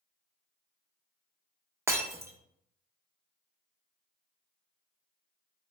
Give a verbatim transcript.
(no speech)